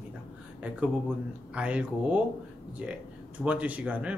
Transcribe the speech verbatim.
그 부분 알고 이제 두 번째 시간을